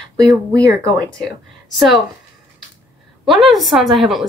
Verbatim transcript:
we, we are going to. So, one of the songs I haven't listened